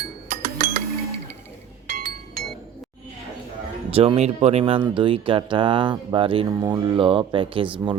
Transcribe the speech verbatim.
জমির পরিমাণ দুই কাঠা, বাড়ির মূল্য প্যাকেজ মূল্য